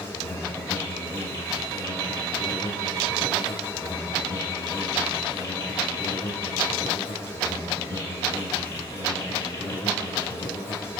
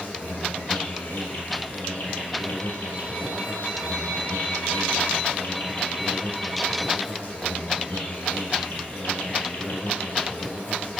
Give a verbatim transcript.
(no speech)